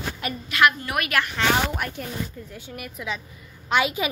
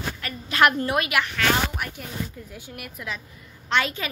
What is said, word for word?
I have no idea how I can position it so that I can